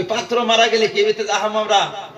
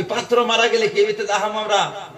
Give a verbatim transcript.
পাত্র মারা গেলে কেউ ইত্তেজাহাম আমরা